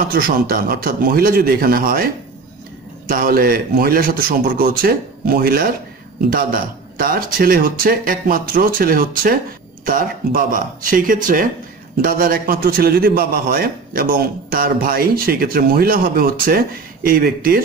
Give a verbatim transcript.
মাত্র সন্তান অর্থাৎ মহিলা যদি এখানে হয় তাহলে মহিলার সাথে সম্পর্ক হচ্ছে মহিলার দাদা, তার ছেলে হচ্ছে একমাত্র ছেলে হচ্ছে তার বাবা। সেই ক্ষেত্রে দাদার একমাত্র ছেলে যদি বাবা হয় এবং তার ভাই, সেই ক্ষেত্রে মহিলা হবে হচ্ছে এই ব্যক্তির